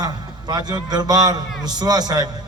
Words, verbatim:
પાછો દરબાર રૂસવા સાહેબ